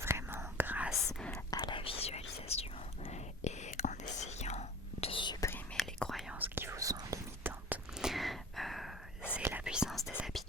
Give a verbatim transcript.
vraiment grâce à la visualisation et en essayant de supprimer les croyances qui vous sont limitantes. Euh, c'est la puissance des habitudes.